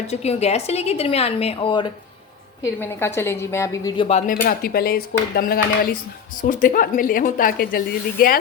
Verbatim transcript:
कर चुकी हूँ गैस चले गई दरमियान में, और फिर मैंने कहा चलें जी मैं अभी वीडियो बाद में बनाती हूँ, पहले इसको दम लगाने वाली सूरत हाल में ले आऊँ ताकि जल्दी जल्दी गैस